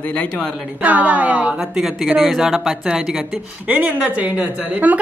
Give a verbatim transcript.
Light മാറില്ലടി. കത്തി കത്തി കത്തി അവിടെ പച്ചനായിട്ട് കത്തി. ഇനി എന്താ ചെയ്യേണ്ടത് വെച്ചാല്